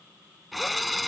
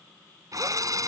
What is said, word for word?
(no speech)